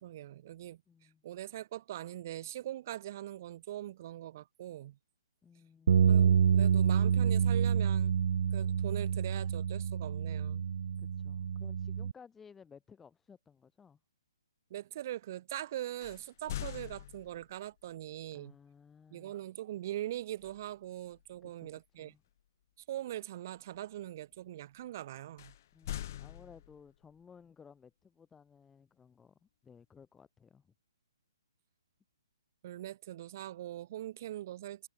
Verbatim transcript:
그러게요. 여기 음, 오래 살 것도 아닌데 시공까지 하는 건 좀 그런 것 같고. 아유, 그래도 마음 편히 음, 살려면 그래도 돈을 들여야지 어쩔 수가 없네요. 그쵸. 그럼 지금까지는 매트가 없으셨던 거죠? 매트를 그 작은 숫자 퍼즐 같은 거를 깔았더니 아, 이거는 조금 밀리기도 하고 그쵸, 조금 이렇게 그쵸. 소음을 잡아, 잡아주는 게 조금 약한가 봐요. 음, 아무래도 전문 그런 매트보다는 그런 거, 네, 그럴 것 같아요. 물매트도 사고 홈캠도 설치